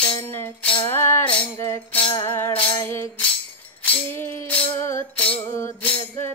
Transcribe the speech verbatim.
तन का रंग काला है जियो तो जगत